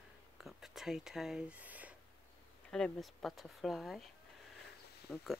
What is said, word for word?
Got potatoes. Hello, Miss Butterfly. We've got